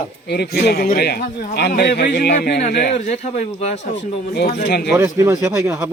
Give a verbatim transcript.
फरेस्टनि मानसिया फैगोन